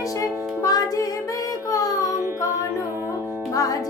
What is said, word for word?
বাজবে কঙ্কণ বাজবে